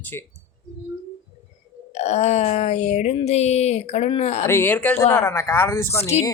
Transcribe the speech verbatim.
ఏడుంది ఎక్కడున్నా? ఎక్కడికి వెళ్తున్నారా? నా కార్ తీసుకొని